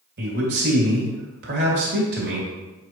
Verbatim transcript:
He would see me, perhaps speak to me.